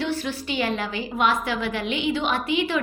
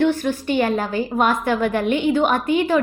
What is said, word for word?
ಇದು ಸೃಷ್ಟಿಯಲ್ಲವೇ? ವಾಸ್ತವದಲ್ಲಿ ಇದು ಅತಿ ದೊಡ್ಡ